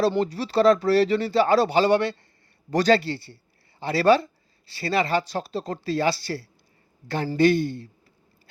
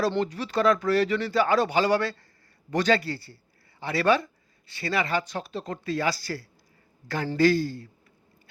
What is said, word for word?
আরও মজবুত করার প্রয়োজনীয়তা আরও ভালোভাবে বোঝা গিয়েছে। আর এবার সেনার হাত শক্ত করতেই আসছে গান্ডীব।